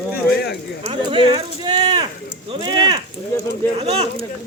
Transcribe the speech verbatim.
હારું છે